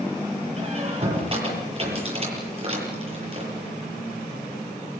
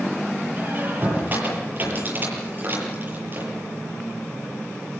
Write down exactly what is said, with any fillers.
(no speech)